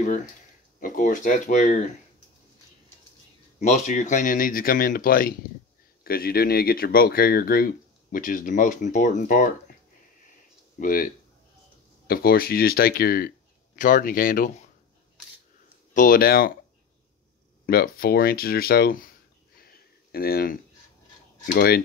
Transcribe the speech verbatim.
Of course, that's where most of your cleaning needs to come into play, because you do need to get your bolt carrier group, which is the most important part. But of course, you just take your charging candle, pull it out about four inches or so, and then go ahead and